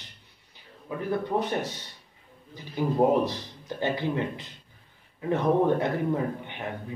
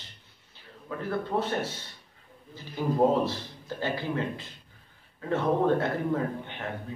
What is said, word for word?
What is the process that involves the agreement and how the agreement has been